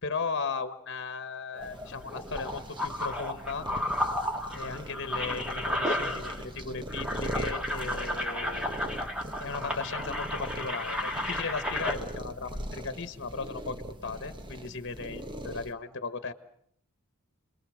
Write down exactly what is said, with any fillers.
però ha una, diciamo, una storia molto più profonda e anche delle, delle figure bibliche, è una fantascienza molto particolare, difficile da spiegare perché è una trama intricatissima, però sono poche puntate, quindi si vede in relativamente poco tempo.